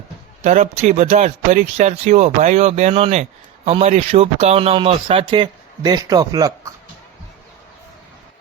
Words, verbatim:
તરફથી બધા જ પરીક્ષાર્થીઓ ભાઈઓ બહેનોને અમારી શુભકામનાઓ સાથે બેસ્ટ ઓફ લક.